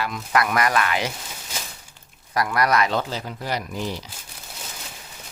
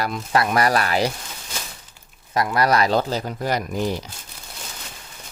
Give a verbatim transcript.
สั่งมาหลายสั่งมาหลายรถเลยเพื่อนๆนี่